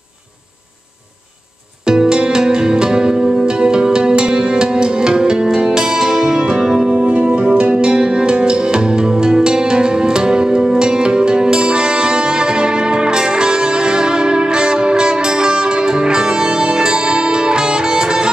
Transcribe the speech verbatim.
(no speech)